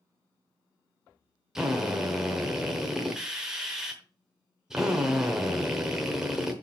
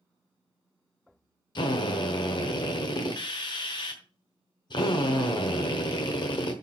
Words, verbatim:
(no speech)